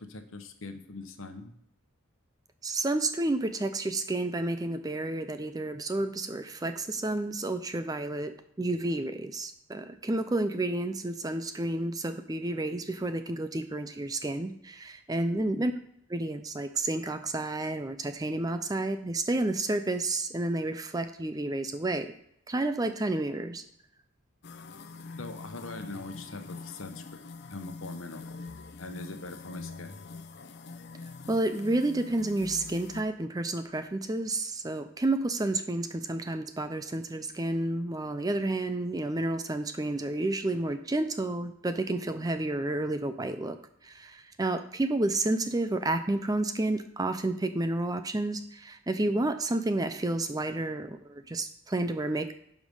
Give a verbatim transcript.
protect our skin from the sun? Sunscreen protects your skin by making a barrier that either absorbs or reflects the sun's ultraviolet U V rays. Uh, chemical ingredients in sunscreen soak up U V rays before they can go deeper into your skin. And then mineral ingredients like zinc oxide or titanium oxide, they stay on the surface and then they reflect U V rays away, kind of like tiny mirrors. So how do I know which type of sunscreen, chemical or mineral? And is it better for my skin? Well, it really depends on your skin type and personal preferences. So, chemical sunscreens can sometimes bother sensitive skin, while on the other hand, you know, mineral sunscreens are usually more gentle, but they can feel heavier or leave a white look. Now, people with sensitive or acne prone skin often pick mineral options. If you want something that feels lighter or just plan to wear makeup